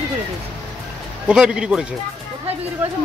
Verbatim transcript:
কোথায় বিক্রি করেছে? কোথায় বিক্রি করেছে